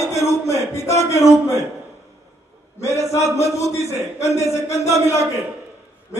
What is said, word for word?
के रूप में, पिता के रूप में मेरे साथ मजबूती से कंधे से कंधा मिला के